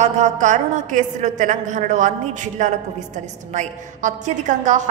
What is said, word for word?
కాగా కరోనా కేసులు తెలంగాణలో అన్ని జిల్లాలకు విస్తరిస్తున్నాయి. అత్యధికంగా